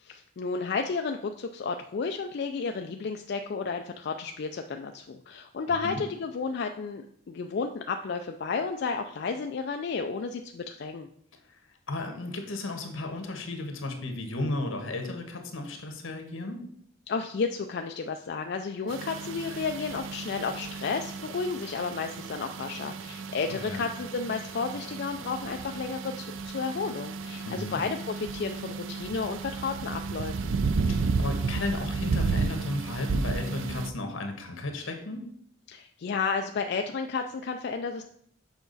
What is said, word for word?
Nun halte Ihren Rückzugsort ruhig und lege Ihre Lieblingsdecke oder ein vertrautes Spielzeug dann dazu. Und behalte Mhm. die Gewohnheiten, gewohnten Abläufe bei und sei auch leise in Ihrer Nähe, ohne sie zu bedrängen. Aber ähm, gibt es dann auch so ein paar Unterschiede, wie zum Beispiel wie junge oder auch ältere Katzen auf Stress reagieren? Auch hierzu kann ich dir was sagen. Also junge Katzen, die reagieren oft schnell auf Stress, beruhigen sich aber meistens dann auch rascher. Ältere Okay. Katzen sind meist vorsichtiger und brauchen einfach längere zu, zur Erholung. Also beide Mhm. profitieren von Routine und vertrauten Abläufen. Aber kann denn auch hinter verändertem Verhalten bei älteren Katzen auch eine Krankheit stecken? Ja, also bei älteren Katzen kann verändertes